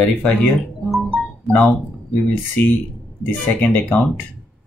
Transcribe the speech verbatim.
verify here. Now we will see the second account.